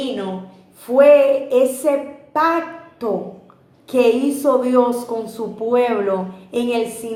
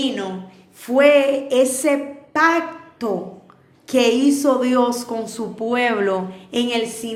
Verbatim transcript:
fue ese pacto que hizo Dios con su pueblo en el Sinaí.